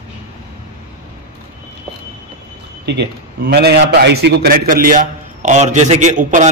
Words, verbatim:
ठीक है, मैंने यहाँ पे आईसी को कनेक्ट कर लिया और जैसे कि ऊपर